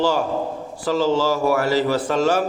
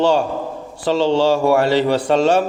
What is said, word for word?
Allah sallallahu alaihi wasallam